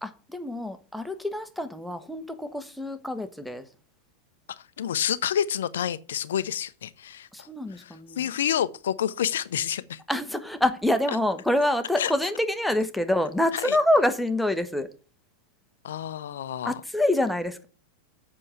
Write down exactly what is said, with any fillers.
あ、でも歩き出したのはほんとここ数ヶ月です。あ、でも数ヶ月の単位ってすごいですよね。そうなんですかね。冬、冬を克服したんですよね。あ、そう、あ、いやでもこれはわた個人的にはですけど、夏のはい。方がしんどいです。ああ、暑いじゃないですか。